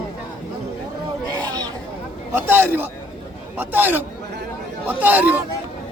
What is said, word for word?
പത്തായിരം രൂപ പത്തായിരം പത്തായിരം രൂപ